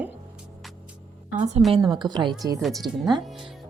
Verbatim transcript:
ആ സമയം നമുക്ക് ഫ്രൈ ചെയ്ത് വെച്ചിരിക്കുന്ന